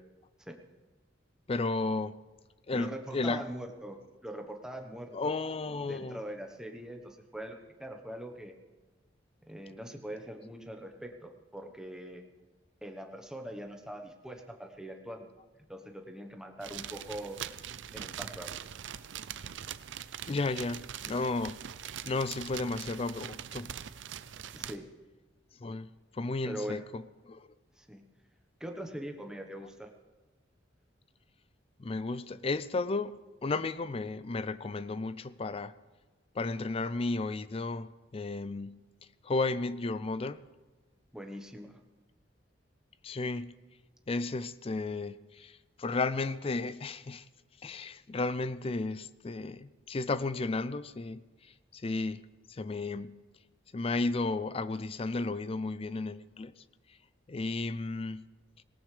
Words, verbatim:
Sí. Pero Lo el, el reportaban ac- muerto, lo reportaban muerto dentro de oh, la serie, entonces fue algo, claro, fue algo que eh, no se podía hacer mucho al respecto, porque eh, la persona ya no estaba dispuesta para seguir actuando, entonces lo tenían que matar un poco en el background. ya, ya. No, no, sí fue demasiado abrupto. Sí, Fue, fue muy en pero bueno, seco. sí. ¿Qué otra serie de comedia te gusta? Me gusta. He estado. Un amigo me, me recomendó mucho para, para entrenar mi oído. em, How I Met Your Mother. Buenísima. Sí, es este. Pues realmente. Realmente, este. Sí está funcionando. Sí, sí. Se me, se me ha ido agudizando el oído muy bien en el inglés. Y. mm,